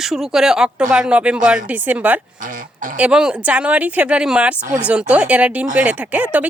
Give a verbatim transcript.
শুরু করে October, November, December এবং জানুয়ারি, ফেব্রুয়ারি, মার্চ পর্যন্ত এরা ডিম পেড়ে থাকে। তবে